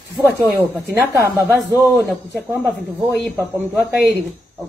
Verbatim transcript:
Kifuka choyo patinaka ambabazo na kucha kwamba vintu voipa kwa mtu wakairi